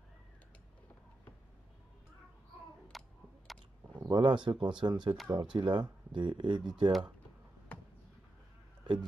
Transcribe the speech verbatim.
Voilà ce qui concerne cette partie-là des éditeurs.